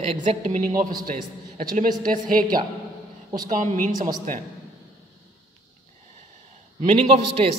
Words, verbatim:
Exact meaning of stress, actually में stress है क्या, उसका हम मीन समझते हैं। Meaning of stress,